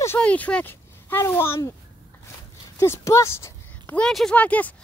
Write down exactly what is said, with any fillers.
to show you a trick how to um just bust branches like this